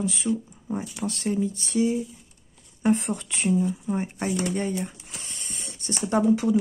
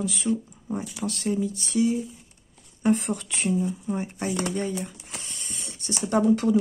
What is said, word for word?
En dessous, ouais, pensée, amitié, infortune. Ouais, aïe, aïe, aïe. Ce serait pas bon pour nous.